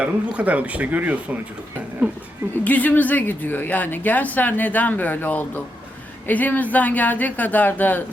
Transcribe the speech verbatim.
Bu kadar oldu işte, görüyor sonucu. Evet. Gücümüze gidiyor yani, gençler neden böyle oldu? Elimizden geldiği kadar da